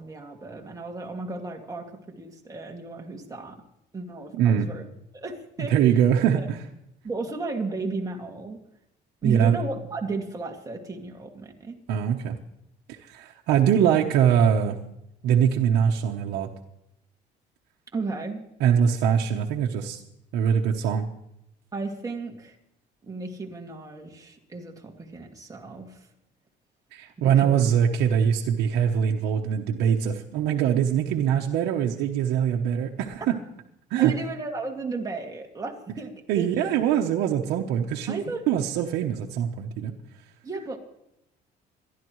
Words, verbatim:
the album, and I was like, oh my god, like Arca produced it, and you're like, who's that? And I was, mm. I was very there you go. But also like Baby Metal. You yeah. don't know what that did for like thirteen year old me. Oh, okay. I do like uh, the Nicki Minaj song a lot. Okay. Endless Fashion. I think it's just a really good song. I think Nicki Minaj is a topic in itself. When I was a kid, I used to be heavily involved in the debates of, oh my god, is Nicki Minaj better or is Iggy Azalea better? I didn't even know that was a debate. Like, yeah, it was. It was at some point because she thought, was so famous at some point, you know. Yeah, but